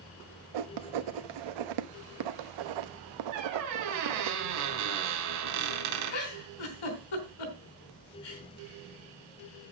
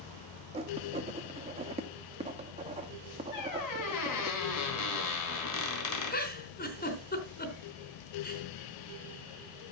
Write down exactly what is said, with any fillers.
(no speech)